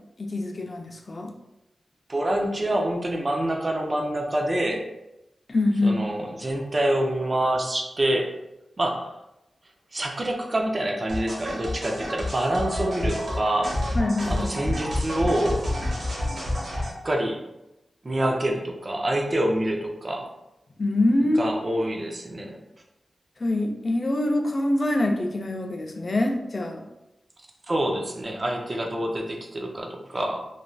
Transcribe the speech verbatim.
位置づけなんですか？ボランチは本当に真ん中の真ん中で、うんうん、その全体を見回して、まあ策略家みたいな感じですかね。どっちかって言ったらバランスを見るとか、はい、あの戦術をしっかり見分けるとか、相手を見るとかが多いですね。うん、いろいろ考えないといけないわけですね。じゃあ。そうですね。相手がどう出てきてるかとか。